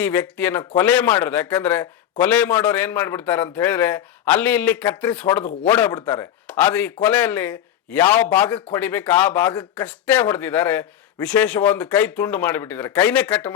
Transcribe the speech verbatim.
ಈ ವ್ಯಕ್ತಿಯನ್ನು ಕೊಲೆ ಮಾಡೋದು. ಯಾಕಂದ್ರೆ ಕೊಲೆ ಮಾಡೋರು ಏನ್ ಮಾಡ್ಬಿಡ್ತಾರೆ ಅಂತ ಹೇಳಿದ್ರೆ ಅಲ್ಲಿ ಇಲ್ಲಿ ಕತ್ತರಿಸಿ ಹೊಡೆದು ಓಡಬಿಡ್ತಾರೆ. ಆದ್ರೆ ಈ ಕೊಲೆಯಲ್ಲಿ ಯಾವ ಭಾಗಕ್ಕೆ ಹೊಡಿಬೇಕು ಆ ಭಾಗಕ್ಕಷ್ಟೇ ಹೊಡೆದಿದ್ದಾರೆ. ವಿಶೇಷ ಒಂದು ಕೈ ತುಂಡು ಮಾಡಿಬಿಟ್ಟಿದ್ದಾರೆ, ಕೈನೇ ಕಟ್